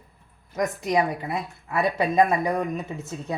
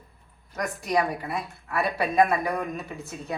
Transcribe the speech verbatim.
Rest ചെയ്യാൻ വെക്കണേ. അരപ്പെല്ലാം നല്ലപോലെ ഒന്ന് പിടിച്ചിരിക്കാൻ